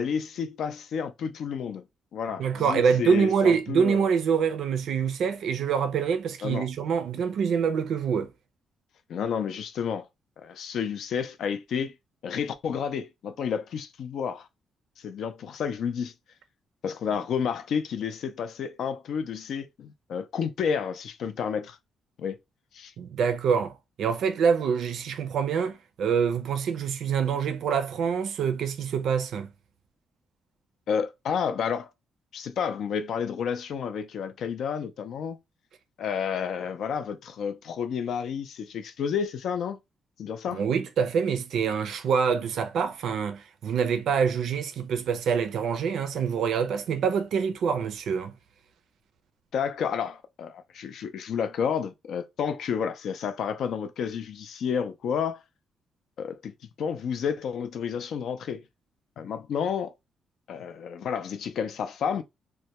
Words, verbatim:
laisser passer un peu tout le monde. Voilà, D'accord. Et donc bah, c'est donnez-moi c'est un les, peu. euh, donnez-moi les horaires de Monsieur Youssef et je le rappellerai parce Non, qu'il est non, sûrement bien plus aimable que vous. euh. non, non, mais justement, euh, ce Youssef a été rétrogradé. Maintenant, il a plus de pouvoir. C'est bien pour ça que je le dis. Parce qu'on a remarqué qu'il laissait passer un peu de ses euh, compères, si je peux me permettre. Oui. D'accord. Et en fait, là, vous- si je comprends bien, euh, vous pensez que je suis un danger pour la France? euh, Qu'est-ce qui se passe? Euh, ah, bah alors, je sais pas, vous m'avez parlé de relations avec euh, Al-Qaïda, notamment. Euh, voilà, votre euh, premier mari s'est fait exploser, c'est ça, non? C'est bien ça? Oui, tout à fait, mais c'était un choix de sa part. Enfin, vous n'avez pas à juger ce qui peut se passer à l'étranger, hein, ça ne vous regarde pas. Ce n'est pas votre territoire, monsieur, hein. D'accord. Alors, euh, je, je- je vous l'accorde. euh, tant que voilà, c'est- ça apparaît pas dans votre casier judiciaire ou quoi, euh, techniquement, vous êtes en autorisation de rentrer. Euh, maintenant, euh, voilà, vous étiez quand même sa femme.